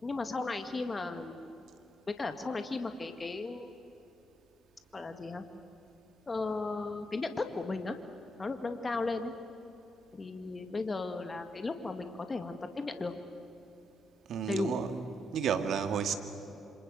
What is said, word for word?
Nhưng mà sau này khi mà với cả sau này khi mà cái cái gọi là gì hả ờ, cái nhận thức của mình á nó được nâng cao lên ấy, thì bây giờ là cái lúc mà mình có thể hoàn toàn tiếp nhận được. Ừ, đầy đủ. Đúng rồi. Như kiểu là hồi